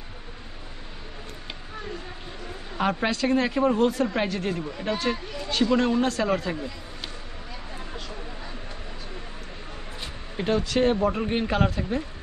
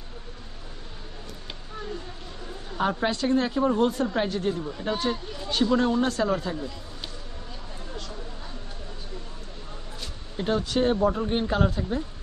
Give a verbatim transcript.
আর প্রাইসটা কিন্তু একেবারে হোলসেল প্রাইসে দিয়ে দিব। এটা হচ্ছে শিফনের ওড়না, সালোয়ার থাকবে। এটা হচ্ছে বটল গ্রিন কালার থাকবে,